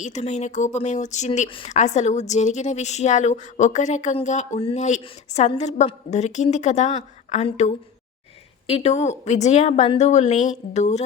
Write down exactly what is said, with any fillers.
విపరీతమైన కోపమే వచ్చింది. అసలు జరిగిన విషయాలు ఒక రకంగా ఉన్నాయి, సందర్భం దొరికింది కదా అంటూ ఇటు విజయ బంధువుల్ని దూరం